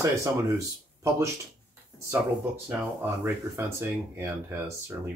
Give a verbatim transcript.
Say, as someone who's published several books now on rapier fencing and has certainly